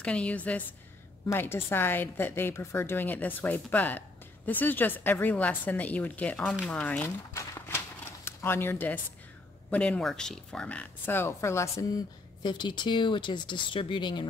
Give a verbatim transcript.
going to use this might decide that they prefer doing it this way, but this is just every lesson that you would get online on your disc, but in worksheet format. So for lesson fifty-two, which is distributing and